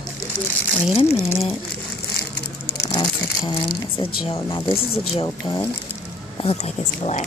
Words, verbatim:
Wait a minute. Oh, it's a pen. It's a gel. Now, this is a gel pen. It looks like it's black.